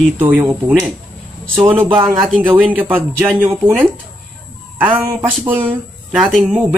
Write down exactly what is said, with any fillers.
dito yung opponent. So ano ba ang ating gawin kapag dyan yung opponent? Ang possible nating move